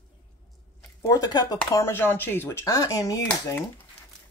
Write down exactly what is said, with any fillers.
Fourth a cup of Parmesan cheese, which I am using